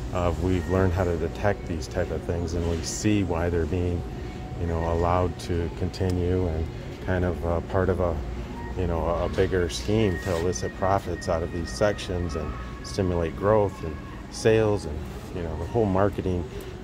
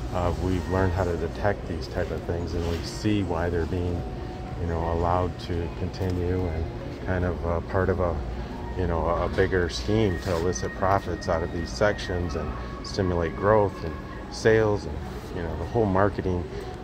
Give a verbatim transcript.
Uh, we've learned how to detect these type of things, and we see why they're being, you know, allowed to continue, and kind of uh, part of a, you know, a bigger scheme to elicit profits out of these sections and stimulate growth and sales, and, you know, the whole marketing